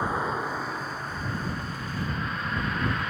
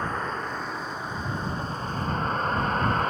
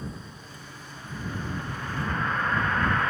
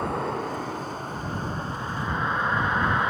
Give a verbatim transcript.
(no speech)